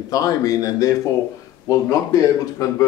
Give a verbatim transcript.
timing, and therefore will not be able to convert